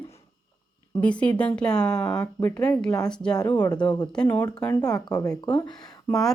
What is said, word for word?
ಬಿಸಿ ಇದ್ದಂಗೆ ಹಾಕ್ಬಿಟ್ರೆ ಗ್ಲಾಸ್ ಜಾರು ಒಡೆದೋಗುತ್ತೆ, ನೋಡ್ಕೊಂಡು ಹಾಕ್ಕೋಬೇಕು. ಮಾರು